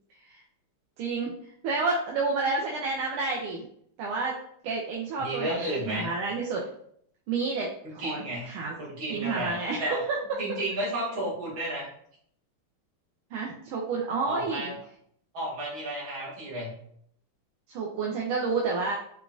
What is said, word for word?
จริงแสดงว่าดูมาแล้วฉันก็แนะนำได้ดิแต่ว่าแกเองชอบตัวไหนสาระที่สุดมีแต่ขอถามคนกินมาไงจริงๆก็ชอบโชกุนด้วยนะฮะโชกุนอ๋อออกมาออกมาทีไรฮาทุกทีเลยโชกุนฉันก็รู้แต่ว่า